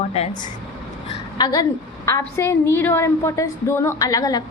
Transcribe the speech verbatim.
Importance. अगर आपसे need और इम्पोर्टेंस दोनों अलग अलग